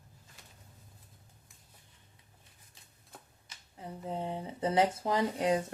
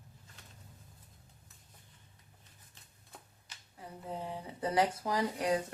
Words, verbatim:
And then the next one is